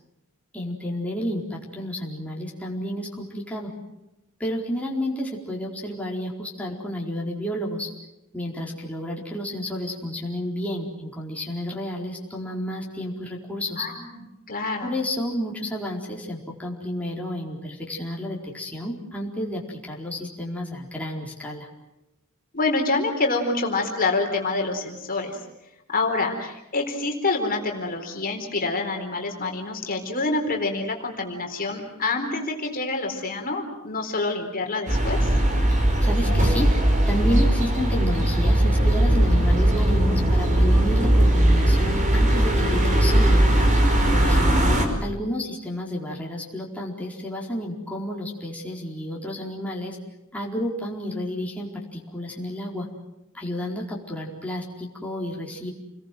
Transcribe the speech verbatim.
Entender el impacto en los animales también es complicado, pero generalmente se puede observar y ajustar con ayuda de biólogos, mientras que lograr que los sensores funcionen bien en condiciones reales toma más tiempo y recursos. Por Claro. eso, muchos avances se enfocan primero en perfeccionar la detección antes de aplicar los sistemas a gran escala. Bueno, ya me quedó mucho más claro el tema de los sensores. Ahora, ¿existe alguna tecnología inspirada en animales marinos que ayuden a prevenir la contaminación antes de que llegue al océano, no solo limpiarla después? ¿Sabes que sí? También existen tecnologías inspiradas en animales marinos para prevenir la contaminación antes de que llegue al océano. Por ejemplo, algunos sistemas de barreras flotantes se basan en cómo los peces y otros animales agrupan y redirigen partículas en el agua, ayudando a capturar plástico y residuos